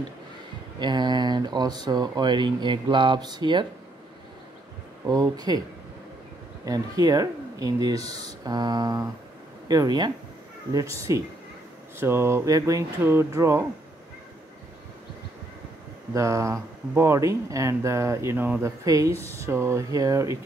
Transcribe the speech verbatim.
and also wearing a gloves here. Okay, and here in this uh, area, let's see. So we are going to draw the body and the you know the face. So here it